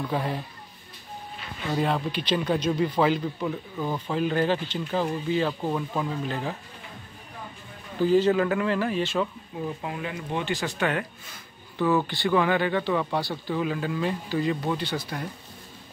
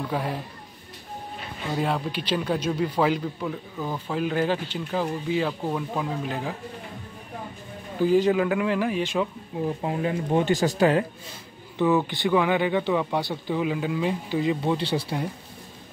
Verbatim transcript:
उनका है। और यहाँ पे किचन का जो भी फॉइल पेपर फॉइल रहेगा किचन का वो भी आपको वन पाउंड में मिलेगा। तो ये जो लंदन में है ना ये शॉप पाउंडलैंड बहुत ही सस्ता है। तो किसी को आना रहेगा तो आप आ सकते हो लंदन में, तो ये बहुत ही सस्ता है।